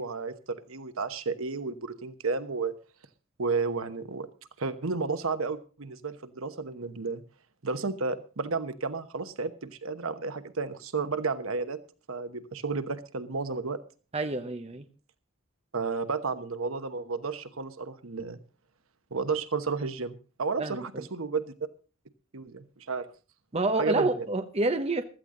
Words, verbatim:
وهيفطر ايه ويتعشى ايه والبروتين كام و... و... وهن... و... فاهمني الموضوع صعب قوي بالنسبه لي في الدراسه، لان ال- الدراسه انت برجع من الجامعه خلاص تعبت مش قادر اعمل اي حاجه تاني، خصوصا أنا برجع من عيادات فبيبقى شغلي براكتيكال معظم الوقت، ايوه ايوه ايوه. فبتعب من الموضوع ده، ما بقدرش خالص اروح ال... ما بقدرش خالص اروح الجيم، او انا فاهمك بصراحه فاهم. كسول وبدي ده excuse يعني مش عارف ما هو حاجه لا من هو- يا ده